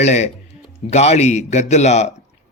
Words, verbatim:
ಮಳೆ, ಗಾಳಿ, ಗದ್ದಲ,